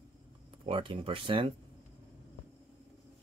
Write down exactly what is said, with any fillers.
fourteen percent,